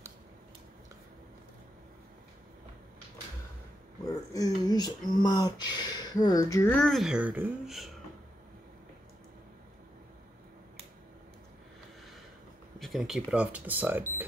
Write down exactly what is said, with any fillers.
Where is my charger? There it is. I'm just going to keep it off to the side.